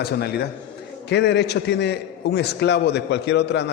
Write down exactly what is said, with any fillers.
nacionalidad. ¿Qué derecho tiene un esclavo de cualquier otra